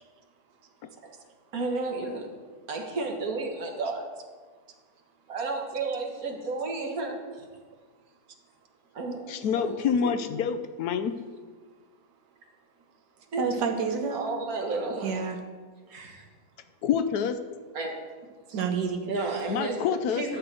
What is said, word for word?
I know you. I can't delete my thoughts. I don't feel I should delete her. I'm... Smoke too much dope, man. That was five days ago? Oh, my little. Yeah. Quarters? It's not easy. No, I'm not quarters. She's,